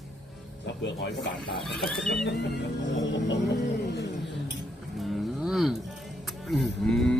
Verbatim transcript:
แล้วเปลือกหอยก็บางตาอืมอืม